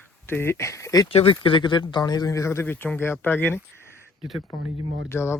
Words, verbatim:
ਤੇ ਇਹ ਚ ਵੀ ਕਿਤੇ ਕਿਤੇ ਦਾਣੇ ਤੁਸੀਂ ਦੇਖ ਸਕਦੇ ਵਿੱਚੋਂ ਗੈਪ ਪੈ ਗਏ ਨੇ ਜਿੱਥੇ ਪਾਣੀ ਦੀ ਮਾਰ ਜ਼ਿਆਦਾ